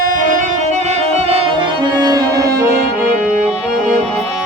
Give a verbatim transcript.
(no speech)